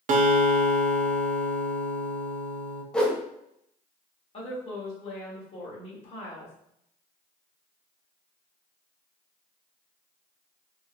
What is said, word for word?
Other clothes lay on the floor in neat piles.